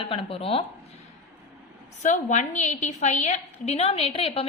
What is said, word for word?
பண்ண போகிறோம். So one eighty five denominator எப்போவுமே